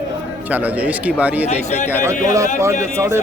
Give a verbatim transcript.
चलो जी इसकी बारी है, देखते क्या चौड़ा पाँच साढ़े